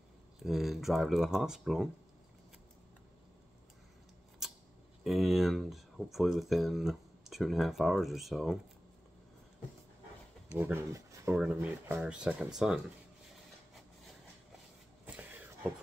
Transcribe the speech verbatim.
and drive to the hospital. And hopefully within two and a half hours or so, we're gonna we're gonna meet our second son. Hopefully